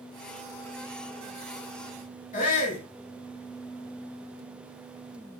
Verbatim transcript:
Hey!